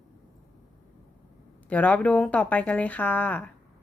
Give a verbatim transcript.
เดี๋ยวเราไปดูวงต่อไปกันเลยค่ะ